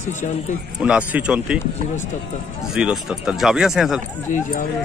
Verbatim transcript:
उनासी चौंतीस जीरो सतर जीरो सतर जाविया से हैं सर जी जाविया।